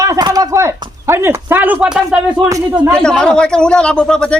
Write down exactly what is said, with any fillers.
ચાલે કોઈ અને ચાલુ પતંગ તમે છોડી દીધો ના તમારો હોય કે હું લાવો પછી